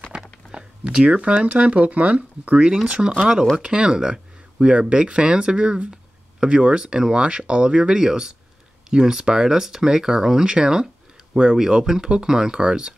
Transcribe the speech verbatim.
Dear Primetime Pokemon, greetings from Ottawa, Canada. We are big fans of your of yours and watch all of your videos. You inspired us to make our own channel where we open Pokemon cards